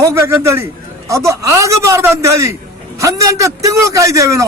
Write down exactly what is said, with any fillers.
ಹೋಗ್ಬೇಕಂತೇಳಿ ಅದು ಆಗಬಾರ್ದಂತ ಹೇಳಿ ಹನ್ನೆರಡು ತಿಂಗಳು ಕಾಯ್ದೇವೆ ನಾವು.